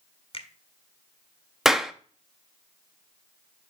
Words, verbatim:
(no speech)